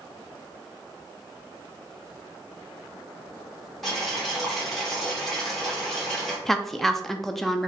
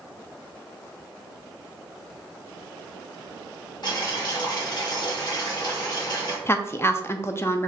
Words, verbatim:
Patsy asked Uncle John